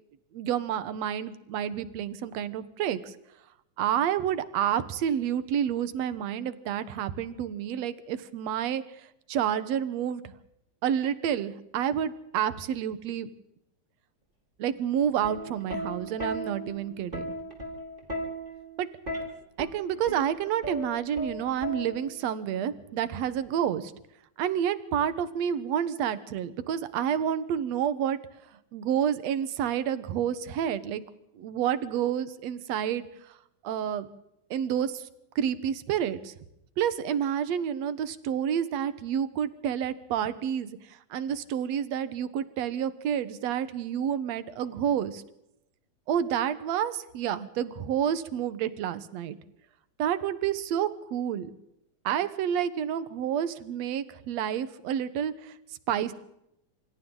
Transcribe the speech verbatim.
your mi- mind might be playing some kind of tricks. I would absolutely lose my mind if that happened to me. Like if my charger moved a little, I would absolutely like move out from my house, and I'm not even kidding. But I can, because I cannot imagine, you know, I'm living somewhere that has a ghost. And yet part of me wants that thrill because I want to know what goes inside a ghost's head. Like what goes inside uh, in those creepy spirits. Plus, imagine, you know, the stories that you could tell at parties and the stories that you could tell your kids that you met a ghost. Oh, that was? Yeah, the ghost moved it last night. That would be so cool. I feel like, you know, ghosts make life a little spicy,